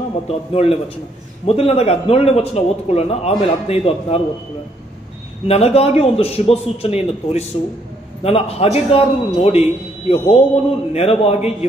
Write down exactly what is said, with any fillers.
ಮತ್ತು ಹದಿನೇಳನೇ ವಚನ. ಮೊದಲನೇದಾಗಿ ಹದಿನೇಳನೇ ವಚನ ಓದ್ಕೊಳ್ಳೋಣ, ಆಮೇಲೆ ಹದಿನೈದು ಹದಿನಾರು ಓದ್ಕೊಳ್ಳೋಣ. ನನಗಾಗಿ ಒಂದು ಶುಭ ಸೂಚನೆಯನ್ನು ತೋರಿಸು, ನನ್ನ ಹಾಗೆಗಾರರು ನೋಡಿ ಯೆಹೋವನು ನೆರವಾಗಿ